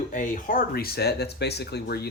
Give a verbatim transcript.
a hard reset. That's basically where you